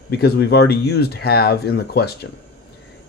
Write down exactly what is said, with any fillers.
because we've already used have in the question.